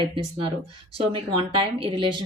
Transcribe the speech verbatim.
ప్రయత్నిస్తున్నారు. సో మీకు one time ఈ రిలేషన్